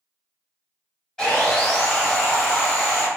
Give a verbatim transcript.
(no speech)